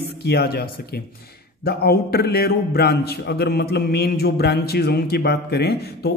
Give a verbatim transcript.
किया जा सके। The outer layer of branch, अगर मतलब मेन जो ब्रांचेज हैं उनकी बात करें तो